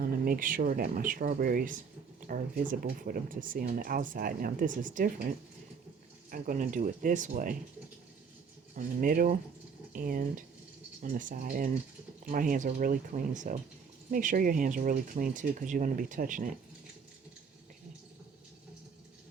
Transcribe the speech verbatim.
I'm going to make sure that my strawberries are visible for them to see on the outside. Now, this is different. I'm going to do it this way, on the middle and on the side. And my hands are really clean, so make sure your hands are really clean too, because you're going to be touching it.